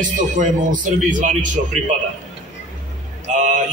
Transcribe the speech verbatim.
Mjesto kojemu u Srbiji zvanično pripada.